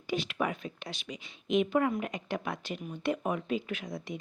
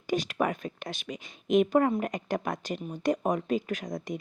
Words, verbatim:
Test perfect আসবে। এরপর আমরা একটা পাত্রের মধ্যে অল্প একটু সাদা তেল